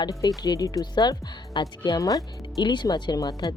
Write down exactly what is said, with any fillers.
Perfect ready to serve. আজকে আমার ইলিশ মাছের মাথা